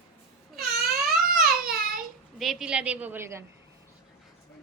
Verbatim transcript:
दे तिला दे bubble gum.